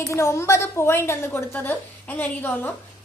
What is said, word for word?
ഇതിന് ഒമ്പത് പോയിന്റ് എന്ന് കൊടുത്തത് എന്ന് എനിക്ക് തോന്നുന്നു.